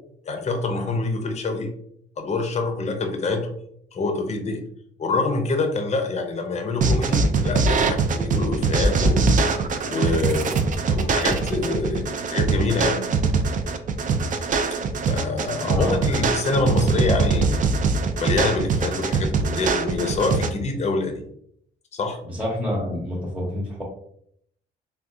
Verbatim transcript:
يعني في أكتر من محمود المليجي وفريد شوقي أدوار الشر كلّها كانت بتاعتهم، هو وتوفيق الدين، والرغم من كده كان لأ، يعني لمّا يعملوا كوميدي لأ، يقولوا إفيهات و وحاجات حاجات جميلة يعني. فعمومًا السينما المصرية يعني مليانة بالإفيهات والحاجات الكوميدية الجميلة سواء في الجديد أو القديم، صح؟ بصراحة إحنا متفوقين في الحُكم.